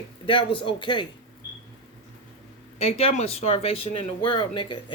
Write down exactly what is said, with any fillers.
that was okay. Ain't that much starvation in the world, nigga.